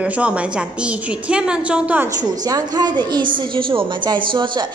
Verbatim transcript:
比如说我们讲第一句天门中断楚江开的意思就是我们在说着